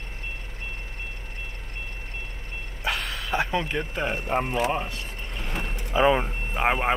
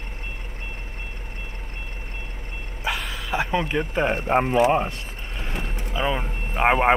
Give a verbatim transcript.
I don't get that. I'm lost. I don't... I... I